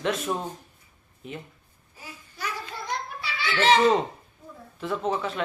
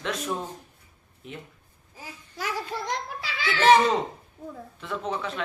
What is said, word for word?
दर्शू ये दर्शू तुझा फुगा कसला